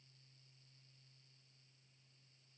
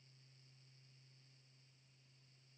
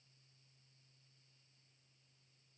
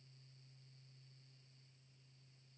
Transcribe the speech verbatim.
(no speech)